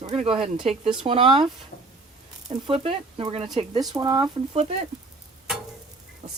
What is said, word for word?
We're going to go ahead and take this one off and flip it. Then we're going to take this one off and flip it. Let's